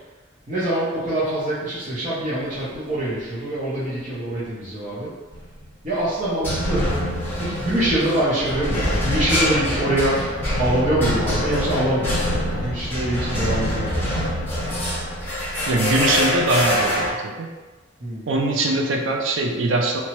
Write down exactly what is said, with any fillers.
Ne zaman o kadar fazla yaklaşırsa şap bir anda çarpıp oraya düşüyordu ve orada bir iki yılda orayı temizliyorlardı. Ya aslında mantıklı. Gümüş yılda da aynı şey oluyor. Gümüş yılda da bir oraya bağlanıyor mu? Yoksa ağlamıyor. Gümüş yılda da bir devam ediyor. Yani gümüş yılda daha az. Onun içinde tekrar şey ilaçla